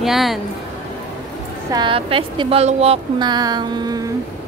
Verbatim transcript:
Yan. Sa festival walk ng